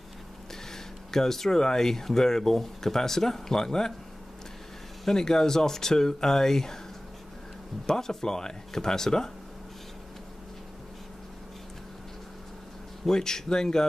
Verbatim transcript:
Goes through a variable capacitor like that. Then it goes off to a butterfly capacitor, which then goes